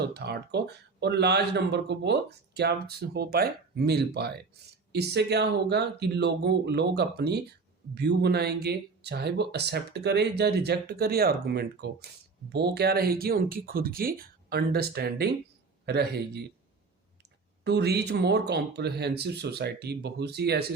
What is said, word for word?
Third को, और large number को वो क्या हो पाए, मिल पाए। इससे क्या होगा कि लोगों लोग अपनी व्यू बनाएंगे, चाहे वो एक्सेप्ट करे या रिजेक्ट करे आर्गुमेंट को, वो क्या रहेगी, उनकी खुद की अंडरस्टैंडिंग रहेगी। To reach more comprehensive society, बहुत सी ऐसी